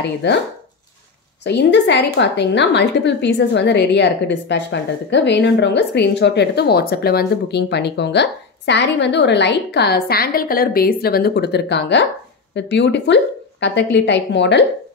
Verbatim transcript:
இது. ஸோ இந்த saree பார்த்தீங்கன்னா மல்டிபிள் பீசஸ் வந்து ரெடியாக இருக்குது டிஸ்பேச் பண்ணுறதுக்கு. வேணுன்றவங்க ஸ்க்ரீன்ஷாட் எடுத்து வாட்ஸ்அப்பில் வந்து புக்கிங் பண்ணிக்கோங்க. saree வந்து ஒரு லைட் க சாண்டல் கலர் பேஸில் வந்து கொடுத்துருக்காங்க வித் பியூட்டிஃபுல் கதக்லி டைப் மாடல்.